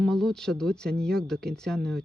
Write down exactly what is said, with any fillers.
Молодша доця ніяк до кінця не